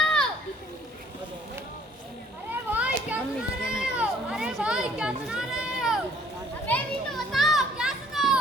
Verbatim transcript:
अरे भाई क्या सुना रहे हो?